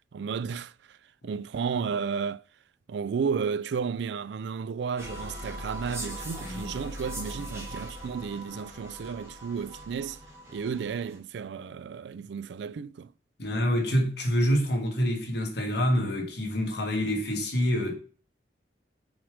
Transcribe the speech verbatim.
En mode, on prend, euh, en gros, euh, tu vois, on met un, un endroit genre Instagrammable et tout, puis les gens, tu vois, t'imagines, t'invites gratuitement des, des influenceurs et tout, euh, fitness, et eux, derrière, ils vont faire, euh, ils vont nous faire de la pub, quoi. Ah ouais, tu, tu veux juste rencontrer des filles d'Instagram euh, qui vont travailler les fessiers euh,